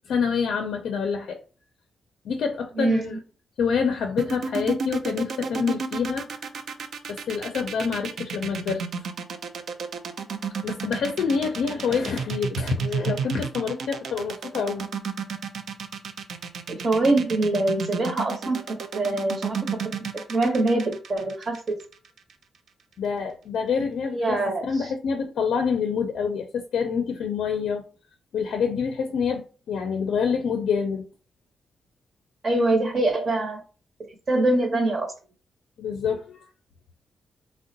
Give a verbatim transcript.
ثانوية عامة كده والّا حاجة. دي كانت أكتر إمم. هواية أنا حبيتها في حياتي وكان نفسي أكمّل فيها، بس للأسف بقى ما عرفتش لمّا كبرت. بس باحس إن هي فيها فوايد كتير، يعني لو كنت استمريت فيها كنت هابقى مبسوطة أوي. فوايد ال السباحة أصلًا كانت سمعت إن هي بت بتخسِّس. ده ده غير إن هي بتخسِّس هي كمان باحس إن هي بتطلّعني من الmood أوي، إحساس كده إن أنتِ في المَيّة والحاجات دي بتحسّي إن هي يعني بتغيّر لِك mood جامد. أيوه دي حقيقة فعلًا، بتحسّيها دنيا تانية أصلًا. بالضبط.